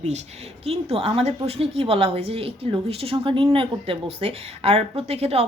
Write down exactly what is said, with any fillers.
বিশ। কিন্তু আমাদের প্রশ্নে কি বলা হয়েছে যে একটি লঘিষ্ঠ সংখ্যা নির্ণয় করতে বলছে, আর প্রত্যেক ক্ষেত্রে